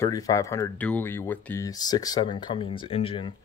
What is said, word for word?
thirty-five hundred dually with the six seven Cummins engine.